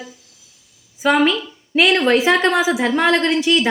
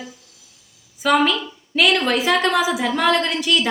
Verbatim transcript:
స్వామి, నేను వైశాఖ మాస ధర్మాల గురించి